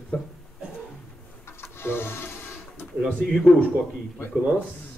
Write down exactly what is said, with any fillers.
Alors c'est Hugo, je crois, qui, qui ouais. commence.